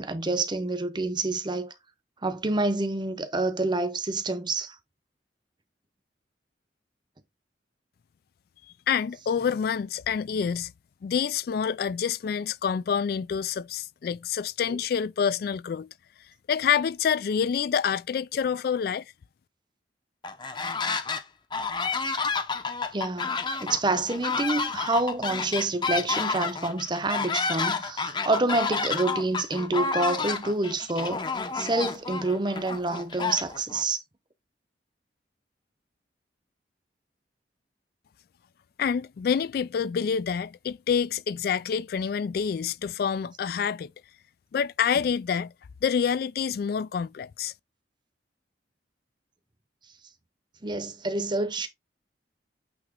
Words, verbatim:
Adjusting the routines is like optimizing uh, the life systems. And over months and years, these small adjustments compound into subs- like substantial personal growth. Like habits are really the architecture of our life. Yeah, it's fascinating how conscious reflection transforms the habits from automatic routines into powerful tools for self improvement and long term success. And many people believe that it takes exactly twenty-one days to form a habit. But I read that the reality is more complex. Yes, research